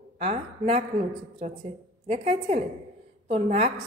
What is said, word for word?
આ નાકનું ચિત્ર છે, દેખાય છે ને? તો નાક